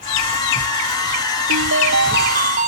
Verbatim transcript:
(no speech)